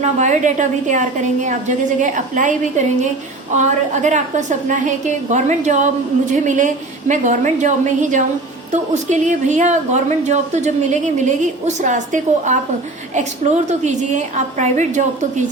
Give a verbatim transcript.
अपना बायोडाटा भी तैयार करेंगे, आप जगह जगह अप्लाई भी करेंगे। और अगर आपका सपना है कि गवर्नमेंट जॉब मुझे मिले, मैं गवर्नमेंट जॉब में ही जाऊं, तो उसके लिए भैया गवर्नमेंट जॉब तो जब मिलेगी मिलेगी उस रास्ते को आप एक्सप्लोर तो कीजिए, आप प्राइवेट जॉब तो कीजिए।